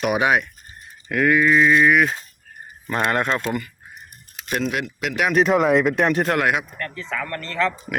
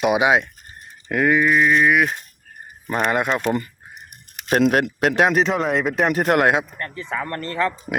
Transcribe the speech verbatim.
ต่อได้เออมาแล้วครับผมเป็นเป็นเป็นแต้มที่เท่าไหร่เป็นแต้มที่เท่าไหร่ครับแต้มที่สามวันนี้ครับ